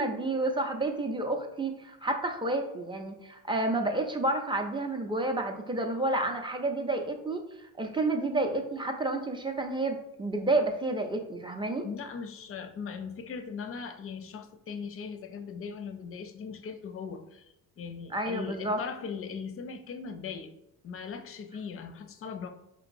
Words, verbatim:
دي وصاحبتي دي اختي، حتى اخواتي يعني. آه ما بقتش بعرف اعديها من جوايا بعد كده، اللي هو لا انا الحاجه دي ضايقتني، الكلمه دي ضايقتني، حتى لو انت مش شايفه ان هي بتضايق بس هي ضايقتني، فاهماني؟ لا مش م- فكرة ان انا يعني الشخص التاني شايف اذا كانت بتضايق ولا ما بتضايقش، دي مشكلته هو. يعني ايوه ال- بالظبط. الطرف اللي اللي سمع الكلمة اتضايق، مالكش فيه، انا محدش طلب